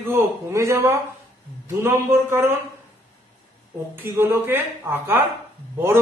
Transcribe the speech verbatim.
কমে যাওয়া। দু নম্বর কারণ অক্ষিগোলকের আকার বড়